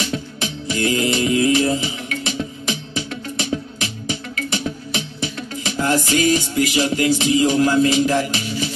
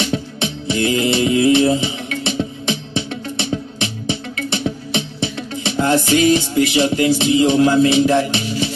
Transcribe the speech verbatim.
Yeah, yeah. I say special thanks to your mom and dad.